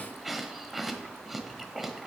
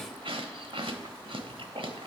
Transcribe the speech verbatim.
(no speech)